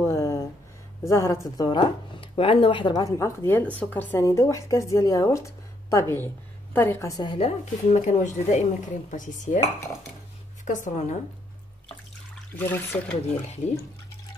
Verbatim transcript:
زهرة الذرة، وعندنا واحد ربعة معالق ديال السكر سنيده، وواحد كاس ديال الياغورت طبيعي. طريقه سهله كيف ما كنوجدوا دائما كريم باتيسير. في كاسرونه نديرو السيترو ديال الحليب